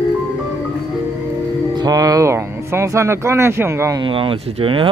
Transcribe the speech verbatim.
开往松山的高粱线，刚刚是九零后。